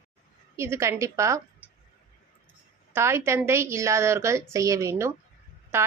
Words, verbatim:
இது கண்டிப்பாக தாய் தந்தை இல்லாதவர்கள் செய்ய வேண்டும்.